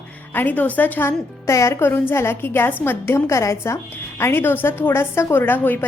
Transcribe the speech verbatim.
आणि डोसा छान तयार करून झाला की गॅस मध्यम करायचा आणि डोसा थोडासा कोरडा होईपर्यंत